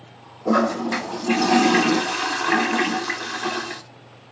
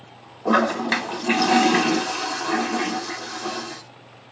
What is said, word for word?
(no speech)